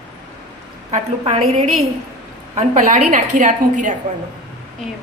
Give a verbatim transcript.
આટલું પાણી રેડી અને પલાળી નાખી રાત મૂકી રાખવાનું. એમ